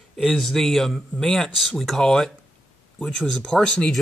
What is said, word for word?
is the um, manse, we call it, which was the parsonage